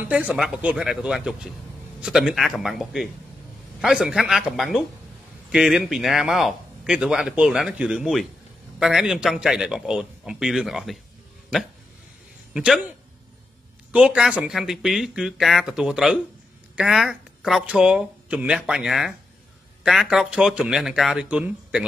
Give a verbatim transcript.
thế sầm rạp bậc cô biết này tôi ăn chụp chỉ sẽ tầm miền á cầm bằng bọc kê hãy sầm khăn á cầm bằng nút kê đến pì na mau kê từ ăn thì pol nó chịu được mùi ta thấy đi trong chạy lại bọc ồn ông pi riêng thằng ngọt đi đấy trứng cô ca sầm khăn tí pí cứ ca từ tua tới ca cọc cho chùm nét bánh á ca cọc cho chùm nét thằng ca đi cún tiền